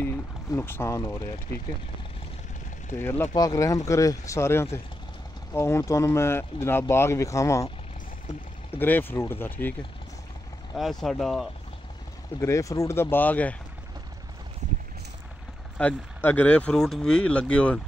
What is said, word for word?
नुकसान हो रहा ठीक है। तो अल्लाह पाक रहम करे सारिਆਂ ते। और हुण तुहानूं मैं जनाब बाग विखावां ग्रे फ्रूट का ठीक है। यह साडा ग्रे फ्रूट का बाग है। ग्रे फ्रूट भी लगे हुए